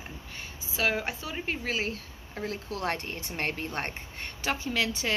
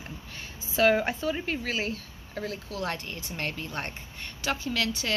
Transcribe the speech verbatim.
So I thought it'd be really a really cool idea to maybe like document it